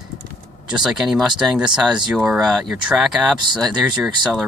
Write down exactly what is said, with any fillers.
Just like any Mustang, this has your uh, your track apps. Uh, there's your acceleration.